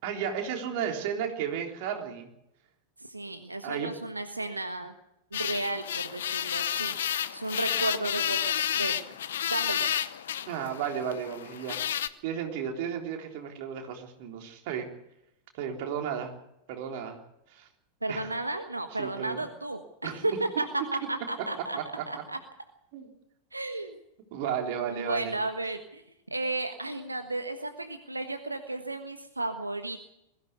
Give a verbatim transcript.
Ah, ya, esa es una escena que ve Harry. Sí, esa ah, es yo... una escena real. Ah, vale, vale, vale, ya. Tiene sentido, tiene sentido que esté mezclando las cosas, entonces, está bien. Está bien, perdonada, perdonada. ¿Perdonada? No, sí, perdonada pero... tú. Vale, vale, vale. Bueno, a ver. Eh, ay, no, de esa película yo creo que es de mis favoritas.